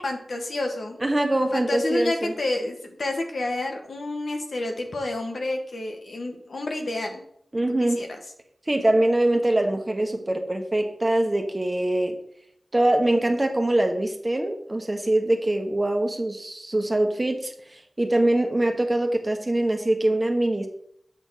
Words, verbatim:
fantasioso. Ajá, como Fantasioso ya que fantasioso. te, te hace crear un estereotipo de hombre que, un hombre ideal que tú Ujú. quisieras. Sí, también obviamente las mujeres súper perfectas, de que todas, me encanta cómo las visten, o sea, sí es de que wow sus, sus outfits, y también me ha tocado que todas tienen así de que una mini